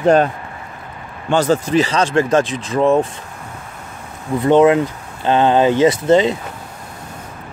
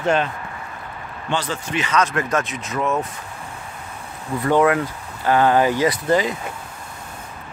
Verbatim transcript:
The Mazda three hatchback that you drove with Lauren uh, yesterday.